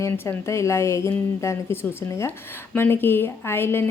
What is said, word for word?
onions అంతా ఇలా వేగిన దానికి సూచనగా మనకి ఆయిల్